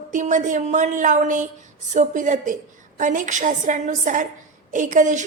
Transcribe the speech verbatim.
भक्तीमध्ये मन लावणे सोपे जाते। अनेक शास्त्रांनुसार एकादशी